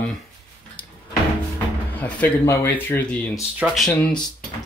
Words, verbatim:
I figured my way through the instructions